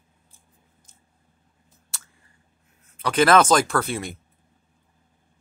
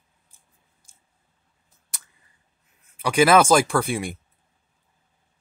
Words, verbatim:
Okay, now it's like perfumey.